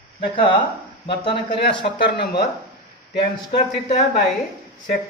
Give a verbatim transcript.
देख बर्तमान करिया सत्तर number tan square theta by sec